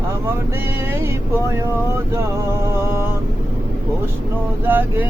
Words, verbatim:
আমার নেই প্রয়োজন, প্রশ্ন জাগে